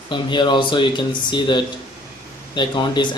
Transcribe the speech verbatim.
From here also you can see that the account is